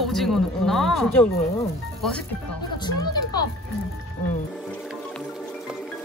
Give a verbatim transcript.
오징어 넣구나. 음, 진짜 오징어예요. 맛있겠다. 이거 친구김밥. 응. 응.